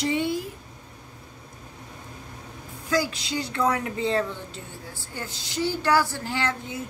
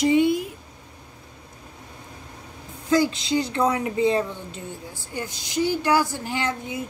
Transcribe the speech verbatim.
she thinks she's going to be able to do this. If she doesn't have you